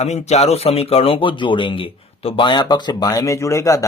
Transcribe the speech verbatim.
हम इन चारों समीकरणों को जोड़ेंगे। तो बायां पक्ष बाएं में जुड़ेगा,